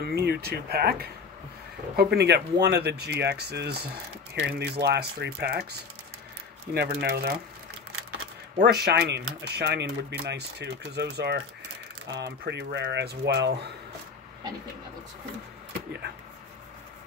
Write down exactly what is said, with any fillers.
Mewtwo pack. Hoping to get one of the G Xs here in these last three packs. You never know, though. Or a Shining. A Shining would be nice, too, because those are um, pretty rare as well. Anything that looks cool. Yeah.